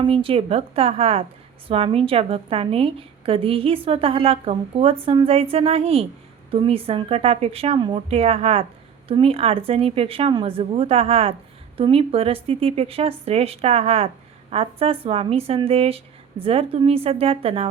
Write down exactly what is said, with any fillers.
स्वामींचे भक्त आहात. स्वामींच्या भक्ताने कधीही स्वतःला कमकुवत समजायचं नाही. तुम्ही संकटापेक्षा मोठे आहात. तुम्ही अडचणीपेक्षा मजबूत आहात. तुम्ही परिस्थितीपेक्षा श्रेष्ठ आहात. आजचा स्वामी संदेश, जर तुम्ही सध्या तणाव